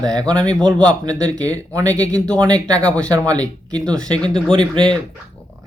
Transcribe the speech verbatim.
এখন আমি বলবো আপনাদেরকে, অনেকে কিন্তু অনেক টাকা পয়সার মালিক, কিন্তু সে কিন্তু গরিব রে